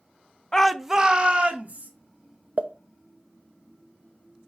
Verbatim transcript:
Advance!